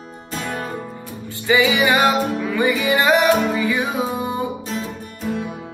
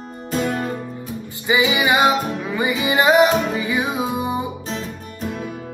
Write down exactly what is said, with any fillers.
I'm staying up, I'm waking up for you.